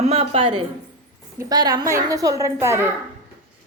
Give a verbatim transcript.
அம்மா பாரு, இங்க பாரு அம்மா என்ன சொல்றேன்னு பாரு.